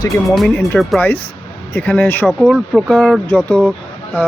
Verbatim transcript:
থেকে মমিন এন্টারপ্রাইজ। এখানে সকল প্রকার যত